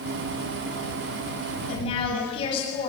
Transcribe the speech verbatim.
But now the fierce